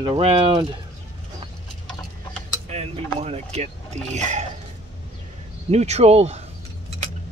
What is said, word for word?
around, and we want to get the neutral